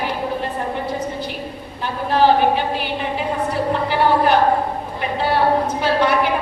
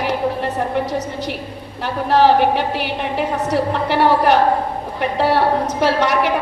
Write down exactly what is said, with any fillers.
ఇక్కడున్న సర్పంచెస్ నుంచి నాకున్న విజ్ఞప్తి ఏంటంటే, ఫస్ట్ పక్కన ఒక పెద్ద మున్సిపల్ మార్కెట్